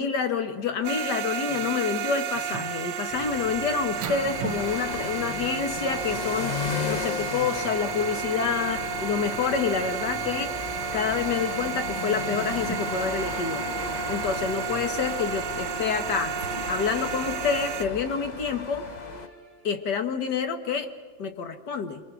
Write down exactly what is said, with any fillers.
Y la yo, a mí la aerolínea no me vendió el pasaje, el pasaje me lo vendieron ustedes como una, una agencia que son no sé qué cosa, y la publicidad, y los mejores, y la verdad que cada vez me di cuenta que fue la peor agencia que puedo haber elegido. Entonces no puede ser que yo esté acá hablando con ustedes, perdiendo mi tiempo y esperando un dinero que me corresponde.